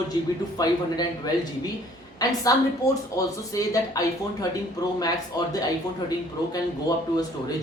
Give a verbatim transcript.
G B to five hundred twelve G B. And some reports also say that iPhone thirteen Pro Max or the iPhone thirteen Pro can go up to a storage